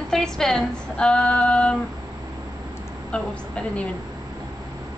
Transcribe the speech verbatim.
Three spins. Um, oh, oops, I didn't even